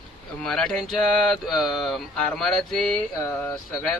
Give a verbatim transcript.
मराठ्यांच्या आरमाराचे सगळ्या